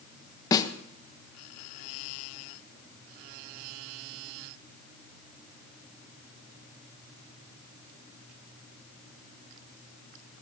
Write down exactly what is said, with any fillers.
(no speech)